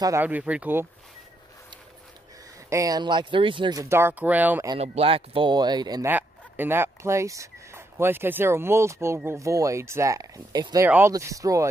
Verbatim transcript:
thought that would be pretty cool. And like the reason there's a dark realm and a black void in that in that place was because there were multiple voids that if they're all destroyed